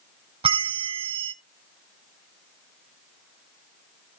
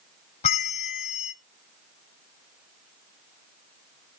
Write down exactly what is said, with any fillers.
(no speech)